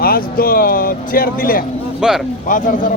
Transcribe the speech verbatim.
आज दो चेअर दिल्या बर बाजार जरा